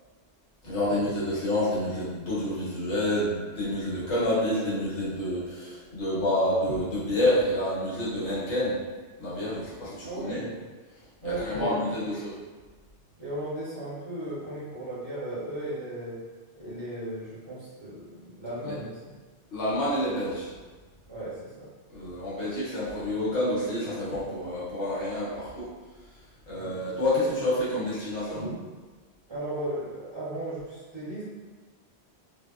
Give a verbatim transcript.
Il va y avoir des musées de sciences, des musées d'audiovisuel, des musées de cannabis, des musées de, de, bah, de, de bière. Il y a un musée de Henken, la bière, je ne sais pas si tu connais. Il y a carrément un musée de ça. Les Hollandais sont un peu connus pour la bière, eux et les, et les je pense, l'Allemagne. L'Allemagne et les Belges. Ouais, c'est ça. Euh, en Belgique, c'est un produit local aussi, ça fait bon pour, pour un rien partout. Euh, toi, qu'est-ce que tu as fait comme destination? Alors, euh, avant, je suis styliste.